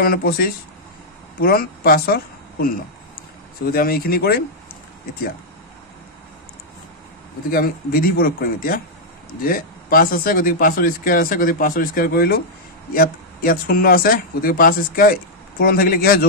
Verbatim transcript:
মানে পঁচিছ পূৰণ পাঁচৰ শূন্য গতিকে আমি এইখিনি কৰিম এতিয়া গতিকে আমি বিধি প্ৰয়োগ কৰিম এতিয়া যে পাঁচ আছে গতিকে পাঁচৰ স্কয়াৰ আছে গতিকে পাঁচৰ স্কয়াৰ কৰিলো ইয়াত ইয়াত শূন্য আছে গতিকে পাঁচ স্কয়াৰ পূৰণ থাকিলে কি হয়